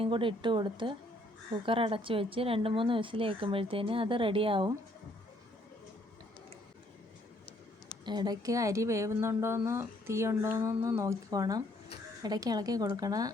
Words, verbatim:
കൂടി ഇട്ട് കൊടുത്ത് കുക്കർ അടച്ച് വെച്ച് രണ്ട് മൂന്ന് വിസിൽ കേൾക്കുമ്പോഴത്തേന് അത് റെഡിയാവും. ഇടയ്ക്ക് അരി വേവുന്നുണ്ടോയെന്നോ തീ ഉണ്ടോയെന്നൊന്ന് നോക്കിക്കോണം. ഇടയ്ക്ക് ഇളക്കി കൊടുക്കണം.